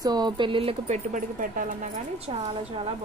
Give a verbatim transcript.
so పెళ్ళిళ్ళకి పెట్టుబడికి పెట్టాలన్నా కానీ చాలా చాలా